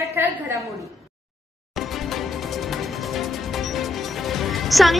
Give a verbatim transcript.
ठळक घडामोडी.